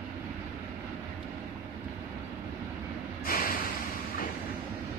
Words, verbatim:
(no speech)